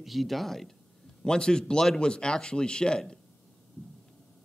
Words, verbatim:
he died, once his blood was actually shed.